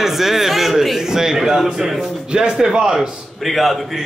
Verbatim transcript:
Beleza. Sempre. Sempre. Obrigado, Jéssica Tevaros. Obrigado, querido.